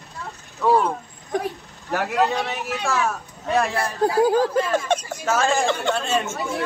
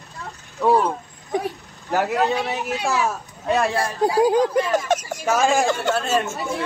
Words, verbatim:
Oo. Lagi kayo nakikita. Ayan, ayan. Saka na, saka na.